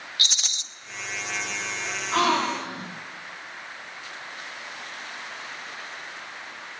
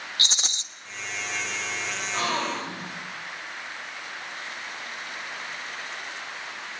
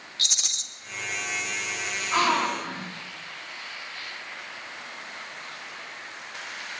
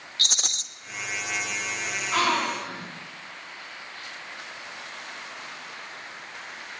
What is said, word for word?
(no speech)